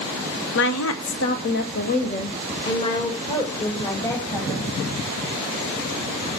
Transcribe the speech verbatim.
My hat stopping at the window, and my old coat was my bed cover.